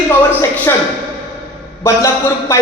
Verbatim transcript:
power section Badlapur